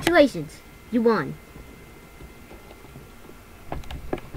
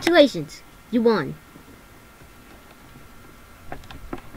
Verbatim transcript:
Congratulations, you won.